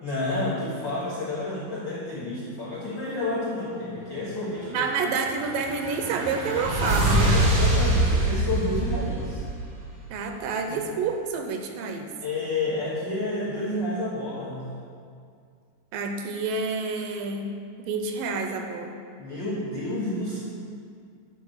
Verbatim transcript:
Não, aqui fala que você leva nunca deve ter visto. Fala. Aqui não é gelato, não, amiga. Aqui é sorvete Na mesmo. verdade, não deve nem saber o que ela fala, né? Exatamente, aqui é sorvete raiz. Ah, tá. Desculpa, sorvete raiz. É, aqui é dois reais a bola. Aqui é vinte reais a bola. Meu Deus do